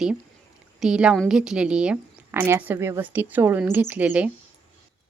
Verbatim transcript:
पट्टी ती लावून घेतलेली आहे आणि असं व्यवस्थित चोळून घेतलेले.